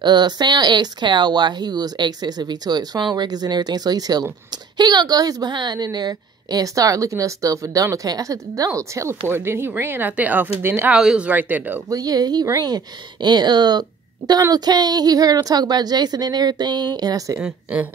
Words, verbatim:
Uh, Sam asked Cal why he was accessing Victoria's phone records and everything, so he tell him he gonna go his behind in there and start looking up stuff. And Donald came. I said, Donald teleport. Then he ran out that office. Then oh, it was right there though. But yeah, he ran, and uh, Donald came. He heard him talk about Jason and everything, and I said, mm, mm.